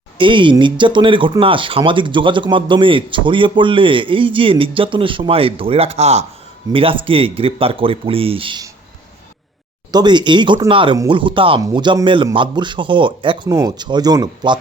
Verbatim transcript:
এই নির্যাতনের ঘটনা সামাজিক যোগাযোগ মাধ্যমে ছড়িয়ে পড়লে এই যে নির্যাতনের সময় ধরে রাখা মিরাজকে গ্রেপ্তার করে পুলিশ। তবে এই ঘটনার মূল হোতা মোজাম্মেল মাদবুর সহ এখনও ছয়জন